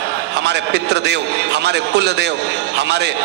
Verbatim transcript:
हमारे पितृदेव, हमारे कुल देव, हमारे